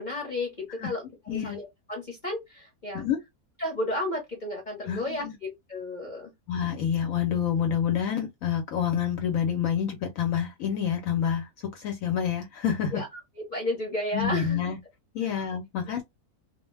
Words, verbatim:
menarik gitu, kalau Iya. misalnya konsisten, ya Heeh. udah bodo amat gitu, nggak akan tergoyah Ah. gitu. Wah, iya. Waduh, mudah-mudahan, eee, keuangan pribadi Mbaknya juga tambah ini ya, tambah sukses ya, Mbak, ya. Ya, amin, Mbaknya juga ya. Iya, iya, makas